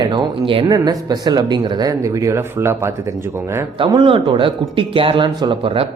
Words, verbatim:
இடம் இங்கே என்னென்ன ஸ்பெஷல் அப்படிங்கிறத இந்த வீடியோவில் ஃபுல்லாக பார்த்து தெரிஞ்சுக்கோங்க. தமிழ்நாட்டோட குட்டி கேரளான்னு சொல்லப்படுற